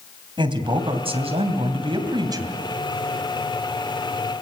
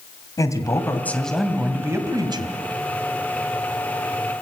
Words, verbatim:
Auntie Bogart says I'm going to be a preacher.